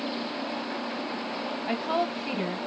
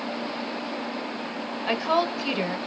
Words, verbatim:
I called Peter